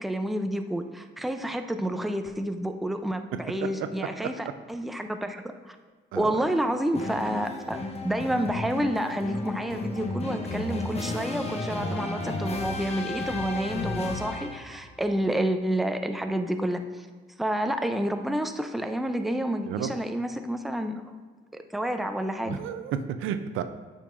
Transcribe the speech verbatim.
كلموني فيديو كول، خايفه حته ملوخيه تيجي في بقه، لقمه بعيش، يعني خايفه اي حاجه تحصل والله العظيم. ف... فدايما بحاول لا اخليكم معايا فيديو كول واتكلم كل شويه، وكل شويه بعتهم على الواتساب، طب هو بيعمل ايه، طب هو نايم، طب هو صاحي، ال... ال... الحاجات دي كلها. فلا يعني ربنا يستر في الايام اللي جايه، وما يا تجيش رب. الاقيه ماسك مثلا كوارع ولا حاجه. طيب